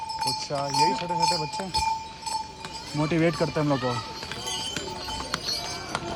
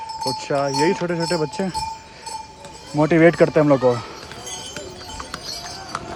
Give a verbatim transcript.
अच्छा, यही छोटे छोटे बच्चे मोटिवेट करते हैं हम लोग को।